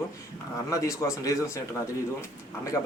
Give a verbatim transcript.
అన్న తీసుకోవాల్సిన రీజన్స్ ఏంటో నాకు తెలియదు. అన్నకి